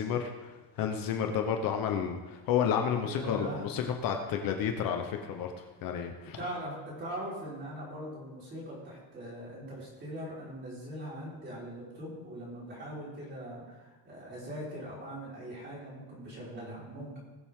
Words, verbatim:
زيمر. هانز زيمر ده برضو عمل، هو اللي عمل الموسيقى الموسيقى بتاعت جلاديتر على فكرة برضو يعني. تعرف تعرف ان انا برضو الموسيقى بتاعت انترستيلر انا منزلها عندي على اللابتوب، ولما بحاول كده اذاكر او اعمل اي حاجة ممكن بشغلها ممكن